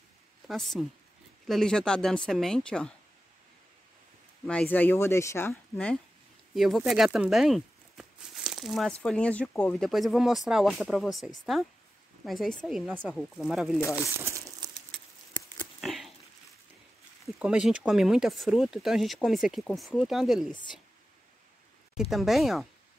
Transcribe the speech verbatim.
Tá assim. Aquilo ali já tá dando semente, ó. Mas aí eu vou deixar, né? E eu vou pegar também umas folhinhas de couve. Depois eu vou mostrar a horta pra vocês, tá? Mas é isso aí, nossa rúcula maravilhosa. E como a gente come muita fruta, então a gente come isso aqui com fruta, é uma delícia. Aqui também, ó,